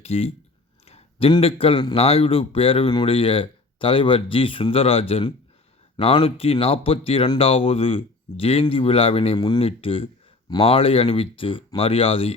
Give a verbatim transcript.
கி, திண்டுக்கல் நாயுடு பேரவையினுடைய தலைவர் ஜி சுந்தரராஜன் நானூற்றி நாற்பத்தி ரெண்டாவது ஜெயந்தி விழாவினை முன்னிட்டு மாலை அணிவித்து மரியாதை